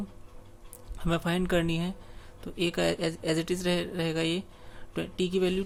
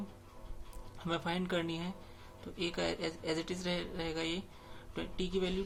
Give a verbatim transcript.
हमें फाइंड करनी है, तो ए का एज इट इज रहेगा ये टी की वैल्यू